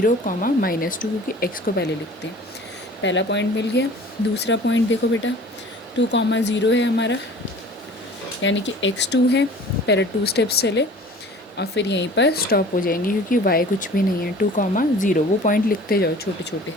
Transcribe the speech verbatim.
Zero comma minus two, क्योंकि x को पहले लिखते हैं। पहला पॉइंट मिल गया। दूसरा पॉइंट देखो बेटा, टू कॉमा ज़ीरो है हमारा, यानी कि एक्स टू है, पहले टू स्टेप्स चले और फिर यहीं पर स्टॉप हो जाएंगे क्योंकि वाई कुछ भी नहीं है। टू कॉमा ज़ीरो वो पॉइंट लिखते जाओ छोटे छोटे।